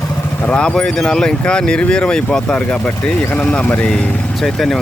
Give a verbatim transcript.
రాబోయే దినాల్లో ఇంకా నిర్వీర్యమైపోతారు కాబట్టి ఇకనన్నా మరి చైతన్యం